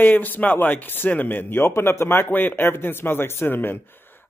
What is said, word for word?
It smelled like cinnamon. You open up the microwave, everything smells like cinnamon.